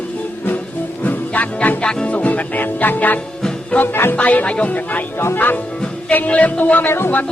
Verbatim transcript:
ยักยักยักสู้กันแดดยักยักรบกันไปนายกยังไงยอมพักเก่งเลี้ยมตัวไม่รู้ว่า